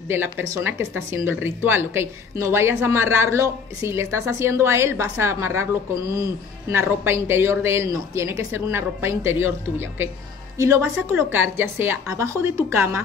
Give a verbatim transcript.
de la persona que está haciendo el ritual, ¿ok? No vayas a amarrarlo, si le estás haciendo a él, vas a amarrarlo con un, una ropa interior de él, no, tiene que ser una ropa interior tuya, ¿ok? Y lo vas a colocar ya sea abajo de tu cama